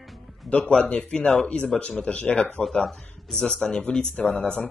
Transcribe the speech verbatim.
dokładnie finał i zobaczymy też, jaka kwota zostanie wylicytowana na sam